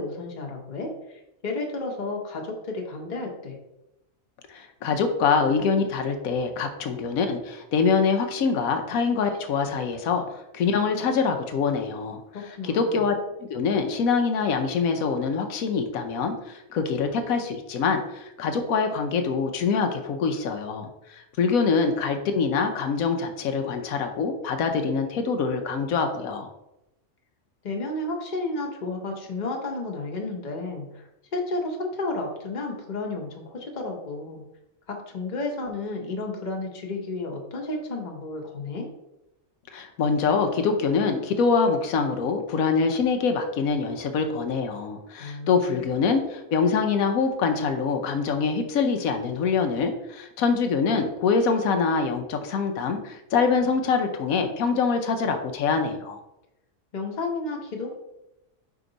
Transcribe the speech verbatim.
우선시하라고 해? 예를 들어서 가족들이 반대할 때. 가족과 의견이 다를 때 각 종교는 내면의 확신과 타인과의 조화 사이에서 균형을 찾으라고 조언해요. 기독교와 그렇구나. 천주교는 신앙이나 양심에서 오는 확신이 있다면 그 길을 택할 수 있지만 가족과의 관계도 중요하게 보고 있어요. 불교는 갈등이나 감정 자체를 관찰하고 받아들이는 태도를 강조하고요. 내면의 확신이나 조화가 중요하다는 건 알겠는데, 실제로 선택을 앞두면 불안이 엄청 커지더라고. 각 종교에서는 이런 불안을 줄이기 위해 어떤 실천 방법을 권해? 먼저 기독교는 기도와 묵상으로 불안을 신에게 맡기는 연습을 권해요. 또 음, 불교는 명상이나 호흡 관찰로 감정에 휩쓸리지 않는 훈련을, 천주교는 고해성사나 영적 상담, 짧은 성찰을 통해 평정을 찾으라고 제안해요. 명상이나 기도